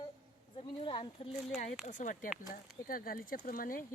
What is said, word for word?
जमिनीवर अंथरलेले आहेत असं वाटते आपल्याला. एका गालीच्या प्रमाणे